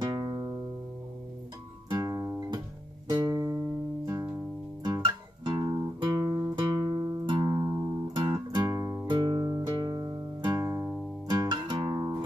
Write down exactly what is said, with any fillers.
(no speech)